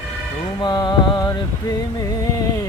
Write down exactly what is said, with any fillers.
তোমার প্রেমে